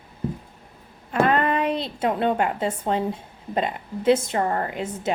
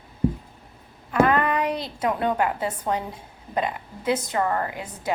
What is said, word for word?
I don't know about this one, but this jar is definitely